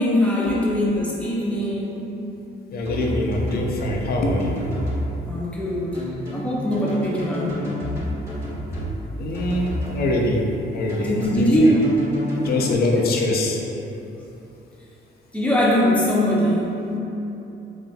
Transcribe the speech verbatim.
How are you doing this evening? Yeah, good evening. I'm doing fine. How are you? I'm good. I hope nobody making an. Mm, already, already. Did, did you? Just a lot of stress. Did you argue with somebody?